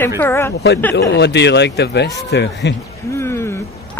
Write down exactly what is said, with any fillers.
Tempura. What What do you like the best? Hmm.